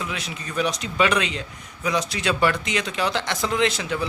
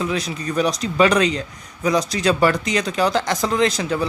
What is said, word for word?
Acceleration, क्योंकि velocity बढ़ रही है। वेलोसिटी जब बढ़ती है तो क्या होता है, एक्सेलरेशन। जब